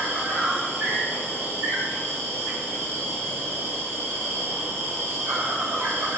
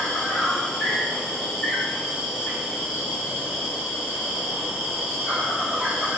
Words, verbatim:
(no speech)